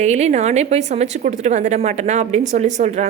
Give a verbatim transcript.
Daily நானே போய் சமைச்சு கொடுத்துட்டு வந்துட மாட்டேனா அப்படின்னு சொல்லி சொல்கிறாங்க.